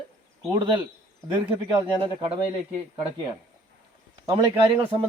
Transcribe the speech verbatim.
കൂടുതൽ ദീർഘിപ്പിക്കാതെ ഞാൻ എൻ്റെ കടമയിലേക്ക് കടക്കുകയാണ്. നമ്മൾ ഈ കാര്യങ്ങൾ സംബന്ധിച്ച്